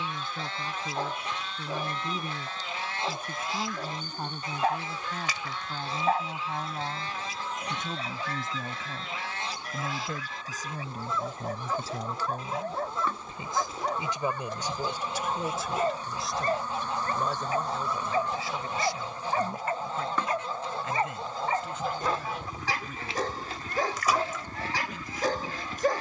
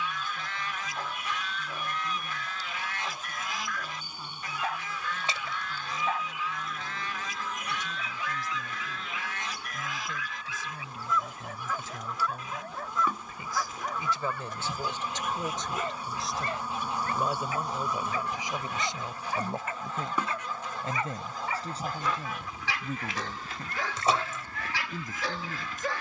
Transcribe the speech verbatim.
welcome to Joanne Didi. And she told me I was my favorite character, so I don't know how long. He told me he was the outcast, and then he begged the surroundings of him as the town cried. Each, each of our men was forced to crawl to it and he stood, rising one elbow to shove in the shell and lock the breech, and then, switching to the ground, wiggled it. In the few minutes,